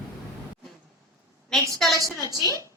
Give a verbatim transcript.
next collection వచ్చి